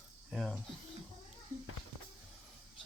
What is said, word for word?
Yan.